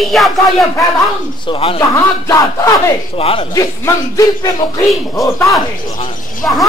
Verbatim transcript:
का ये फैलान जहाँ जाता है, जिस मंजिल पे मुकीम होता है, वहाँ